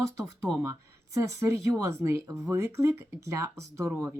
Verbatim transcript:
просто втома. Це серйозний виклик для здоров'я.